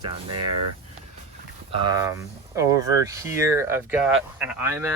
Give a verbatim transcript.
down there. Um, over here, I've got an iMac.